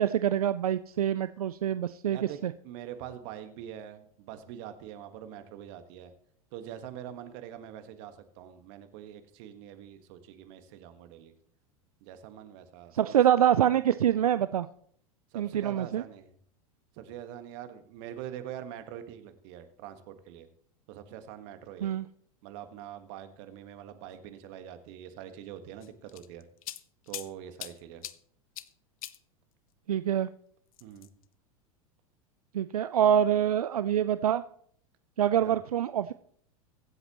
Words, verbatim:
कैसे करेगा? बाइक से, मेट्रो से, बस से, यार देख, किससे? मेरे पास बाइक भी है, बस भी जाती है वहाँ पर और मेट्रो भी जाती है। तो जैसा मेरा मन करेगा मैं वैसे जा सकता हूँ। मैंने कोई एक चीज़ नहीं अभी सोची कि मैं इससे जाऊँगा डेली। जैसा मन वैसा सबसे ज्यादा आसानी किस चीज में है बता, इन सबसे तीनों ज़्यादा में से? आसानी सबसे ज़्यादा आसानी यार मेरे को तो देखो यार, मेट्रो ही ठीक लगती है ट्रांसपोर्ट के लिए। तो सबसे आसान मेट्रो ही है। हम्म। मतलब अपना बाइक, गर्मी में मतलब बाइक भी नहीं चलाई जाती, ये सारी चीज़ें होती है ना, दिक्कत होती है। तो ये सारी चीज़ें। ठीक है। हम्म। ठीक है, और अब ये बता कि अगर क्या? Work from office